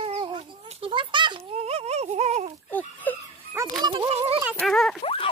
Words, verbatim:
Dibukas ka! Oh,